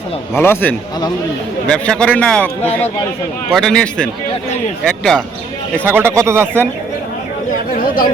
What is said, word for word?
ভালো আছেন? আলহামদুলিল্লাহ। ব্যবসা করেন না? কয়টা নিয়ে এসছেন? একটা। এই ছাগলটা কত যাচ্ছেন?